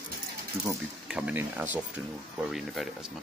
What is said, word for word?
We won't be coming in as often or worrying about it as much.